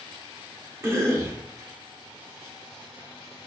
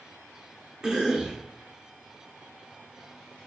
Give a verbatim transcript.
(no speech)